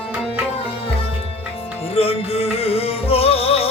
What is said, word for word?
रंग